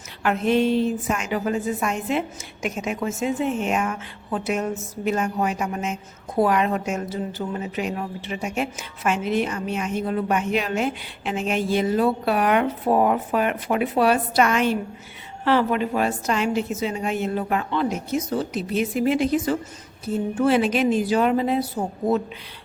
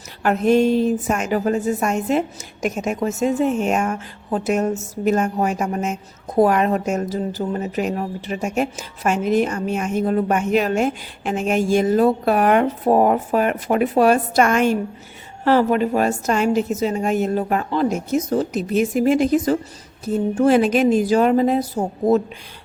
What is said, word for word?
আৰু সেই সাইডৰ ফালে যে চাইছে তেখেতে কৈছে যে হেয়া হোটেলস বিলাক হয় তা মানে খোৱাৰ হোটেল যোনটো মানে ট্ৰেইনৰ ভিতৰত থাকে ফাইনালি আমি আহি গলো বাহিৰলে এনেকে yellow car for for the first time হা for the first time দেখিছো এনেকা yellow car অ দেখিছো টিভি সিভি দেখিছো কিন্তু এনেকে নিজৰ মানে চকুত